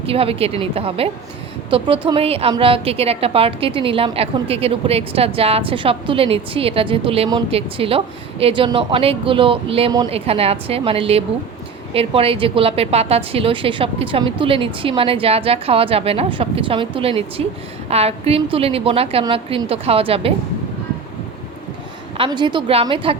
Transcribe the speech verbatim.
কিভাবে কেটে নিতে হবে। তো প্রথমেই আমরা কেকের একটা পার্ট কেটে নিলাম। এখন কেকের উপরে এক্সট্রা যা আছে সব তুলে নিচ্ছি। এটা যেহেতু লেমন কেক ছিল এজন্য অনেকগুলো লেমন এখানে আছে, মানে লেবু। এরপরে যে গোলাপের পাতা ছিল সেই সব কিছু আমি তুলে নিচ্ছি, মানে যা যা খাওয়া যাবে না সব কিছু আমি তুলে নিচ্ছি। আর ক্রিম তুলে নিব না, কেননা ক্রিম তো খাওয়া যাবে। আমি যেহেতু গ্রামে থাকি